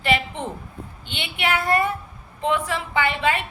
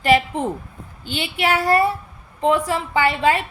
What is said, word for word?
टेपू। ये क्या है? Possum pi by